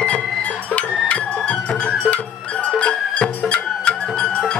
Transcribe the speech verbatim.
(no speech)